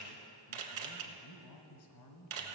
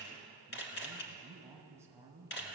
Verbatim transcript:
Okay, do that is one.